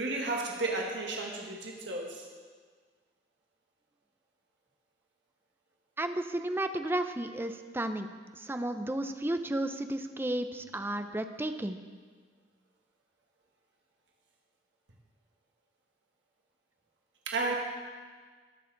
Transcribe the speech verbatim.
really have to pay attention to the details. And the cinematography is stunning. Some of those future cityscapes are breathtaking. I